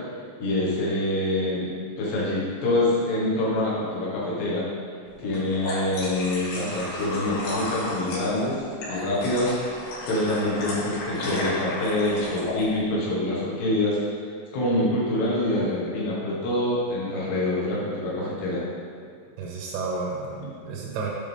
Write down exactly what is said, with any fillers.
y es, eh, pues allí todo es en torno a la cultura cafetera. Tienes atracciones muy famosas como los dances, muy rápidas, pero también tiene pues que sobre el café, sobre el vino y sobre las orquídeas. Es como muy cultural y de Argentina, pero todo en- alrededor de la cultura cafetera. Ese está bueno también. Ese también